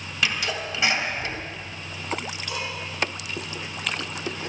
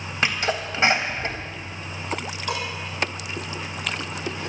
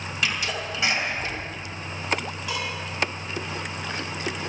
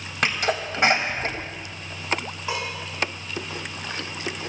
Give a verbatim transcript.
(no speech)